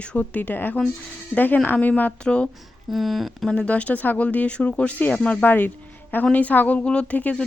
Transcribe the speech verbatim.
সত্যিটা। এখন দেখেন আমি মাত্র মানে দশটা ছাগল দিয়ে শুরু করছি আমার বাড়ির, এখন এই ছাগলগুলোর থেকে